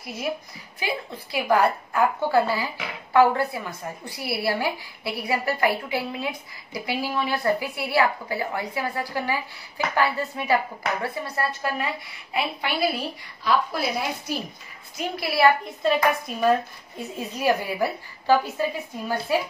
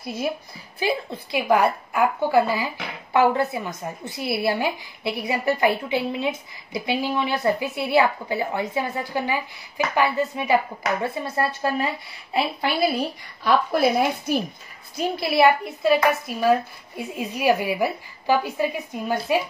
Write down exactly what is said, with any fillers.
कीजिए। फिर उसके बाद आपको करना है पाउडर से मसाज उसी एरिया में, like example five to ten minutes depending on your surface area. आपको पहले ऑयल से मसाज करना है, फिर पाँच दस मिनट आपको पाउडर से मसाज करना है, एंड फाइनली आपको लेना है स्टीम। स्टीम के लिए आप इस तरह का स्टीमर इज इजिली अवेलेबल, तो आप इस तरह के स्टीमर से